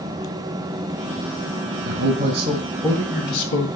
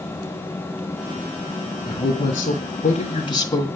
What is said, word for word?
I hope I so poorly you spoke.